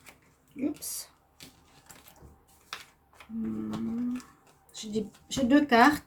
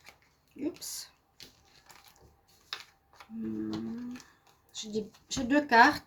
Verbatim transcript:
Oups. Hum, j'ai deux cartes.